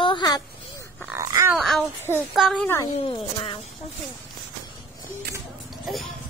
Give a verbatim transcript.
ครับเอาเอาถือกล้องให้หน่อยมาก็คือ